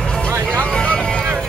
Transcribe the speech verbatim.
Right, y'all.